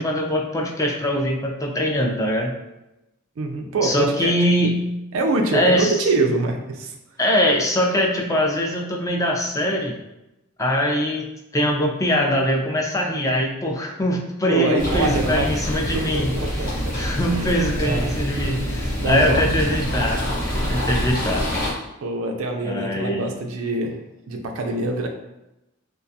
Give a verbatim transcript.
fazer um podcast pra ouvir enquanto tô treinando, tá ligado? Uhum. Pô, Só podcast que. é útil, é É, produtivo, mas. é, só que é tipo, às vezes eu tô no meio da série, aí tem alguma piada ali, eu começo a rir, aí, pô, o Pô, pre- aí o não peso vale, cai em não. cima de mim. O peso cai em cima de mim. Aí eu tento evitar. Eu tento evitar. Pô, tem uma amiga minha que ela Aí. gosta de, de ir pra academia,